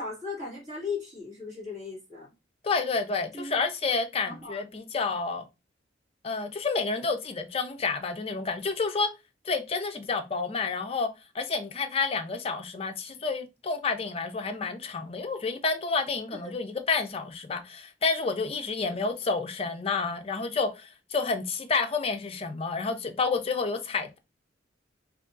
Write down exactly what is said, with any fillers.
角色感觉比较立体，是不是这个意思？对对对，就是而且感觉比较，呃，就是每个人都有自己的挣扎吧，就那种感觉，就就是说，对，真的是比较饱满。然后，而且你看它两个小时嘛，其实对于动画电影来说还蛮长的，因为我觉得一般动画电影可能就一个半小时吧，但是我就一直也没有走神呐、然后就就很期待后面是什么，然后最包括最后有彩